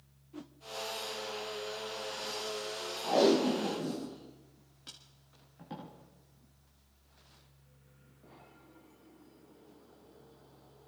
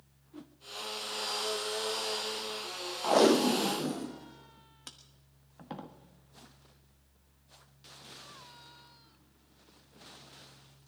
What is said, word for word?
(no speech)